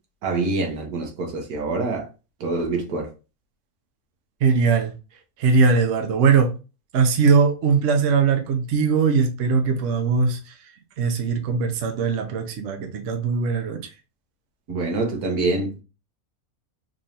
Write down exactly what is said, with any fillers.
habían algunas cosas y ahora todo es virtual. Genial, genial, Eduardo. Bueno, ha sido un placer hablar contigo y espero que podamos eh, seguir conversando en la próxima. Que tengas muy buena noche. Bueno, tú también.